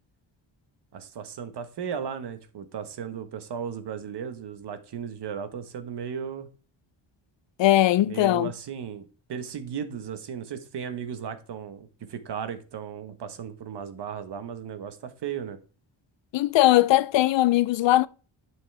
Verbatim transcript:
A situação tá feia lá, né? Tipo, tá sendo, o pessoal, os brasileiros e os latinos em geral, estão sendo meio, É, meio então. assim, perseguidos, assim. Não sei se tu tem amigos lá que estão, que ficaram, e que estão passando por umas barras lá, mas o negócio tá feio, né? Então, eu até tenho amigos lá.